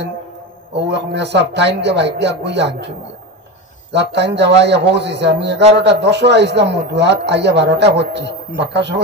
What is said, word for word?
সব টাইমকে বাইক দিয়া গইয়া আনছুন রাত টাইম যাওয়া ইয়া পৌঁছেছে আমি এগারোটা দশও আইসলাম মধুয়াত আইয়া বারোটা হচ্ছি বাক্কা